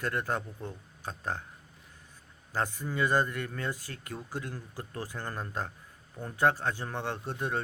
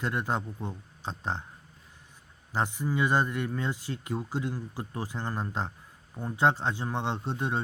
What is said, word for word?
들여다보고 갔다. 낯선 여자들이 몇씩 기웃거리는 것도 생각난다. 뽕짝 아줌마가 그들을